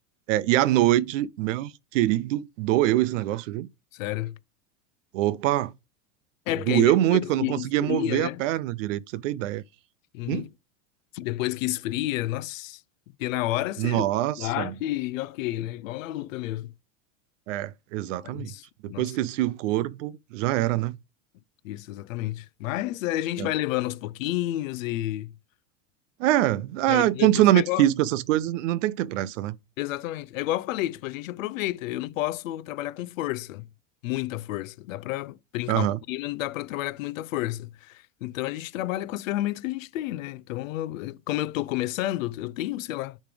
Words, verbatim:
É, e à noite, meu querido, doeu esse negócio, viu? Sério. Opa, É, porque aí doeu muito, depois que eu não que conseguia esfria, mover a né? perna direito, pra você ter ideia. Hum? Uhum. Depois que esfria, nossa. Porque na hora você Nossa, bate e ok, né? Igual na luta mesmo. é, Mas, exatamente. Depois que nossa, esqueci o corpo, já era, né? isso, exatamente. Mas é, a gente vai É, levando aos pouquinhos e. é, é, É, é condicionamento igual. físico, essas coisas, não tem que ter pressa, né? Exatamente. É igual eu falei, tipo, a gente aproveita. Eu não posso trabalhar com força, muita força. Dá pra brincar um Aham. pouquinho, mas não dá pra trabalhar com muita força. Então a gente trabalha com as ferramentas que a gente tem, né? Então, eu- como eu tô começando, eu tenho, sei lá,